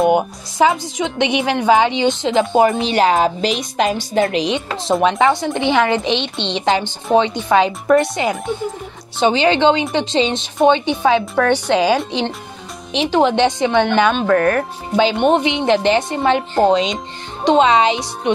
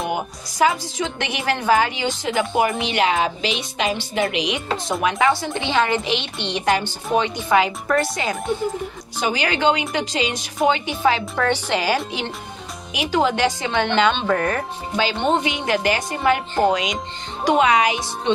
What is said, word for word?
substitute the given values to the formula base times the rate. So, one thousand three hundred eighty times forty-five percent. So, we are going to change forty-five percent in, into a decimal number by moving the decimal point twice to